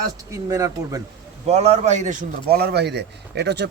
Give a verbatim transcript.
Just কিনবেন আর পরবেন। বলার বাহিরে সুন্দর, বলার বাহিরে। এটা হচ্ছে